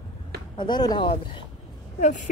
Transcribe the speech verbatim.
Adoro la obra. Meu filho.